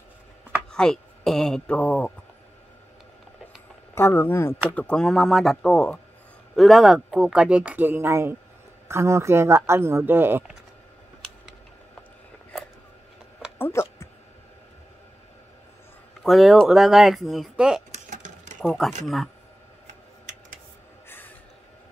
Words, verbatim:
はい、えーと、多分、ちょっとこのままだと、裏が硬化できていない可能性があるので、ほんと、これを裏返しにして、硬化します。